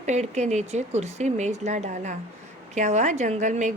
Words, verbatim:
पेड़ के नीचे कुर्सी मेज ला डाला। क्या हुआ? जंगल में